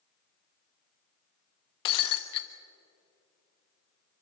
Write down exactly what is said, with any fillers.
(no speech)